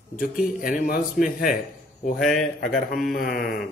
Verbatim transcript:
जो कि एनिमल्स में है वो है, अगर हम